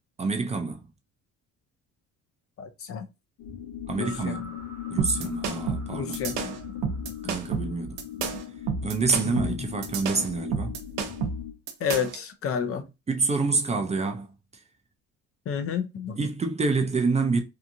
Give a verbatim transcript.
Amerika mı? Bak sen. Amerika Rusya. mı? Rusya mı? Aa, pardon. Rusya. Kanka bilmiyordum. Öndesin değil mi? İki farklı öndesin galiba. Evet galiba. Üç sorumuz kaldı ya. Hı hı. İlk Türk devletlerinden bir